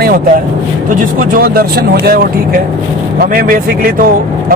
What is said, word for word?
नहीं होता है, तो जिसको जो दर्शन हो जाए वो ठीक है। हमें बेसिकली तो